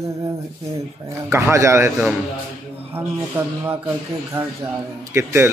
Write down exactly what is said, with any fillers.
कहाँ जा रहे थे हम? हम मुकदमा करके घर जा रहे हैं। कितने